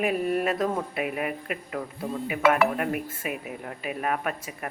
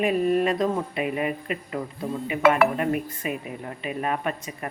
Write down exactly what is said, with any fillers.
എല്ലാതും മുട്ടയിലേക്ക് ഇട്ട് കൊടുത്തു. മുട്ടയും പാലും കൂടെ മിക്സ് ചെയ്തല്ലോ കേട്ടോ എല്ലാ പച്ചക്കറി